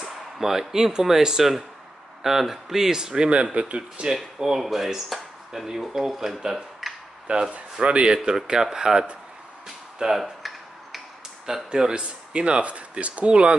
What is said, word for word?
my information, and please remember to check always when you open that that radiator cap hat that that there is enough this coolant